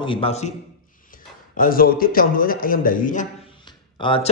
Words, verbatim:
nghìn bao ship. À, rồi tiếp theo nữa nhé, anh em để ý nhé. À,